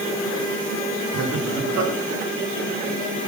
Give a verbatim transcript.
(no speech)